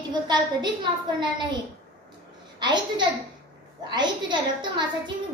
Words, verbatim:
व काल कधीच माफ करणार नाही. आई तुझ्या आई तुझ्या रक्त मांसाची